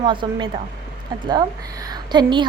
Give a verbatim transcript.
मौसम में था, मतलब ठंडी